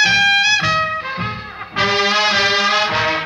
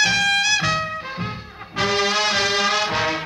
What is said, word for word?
(no speech)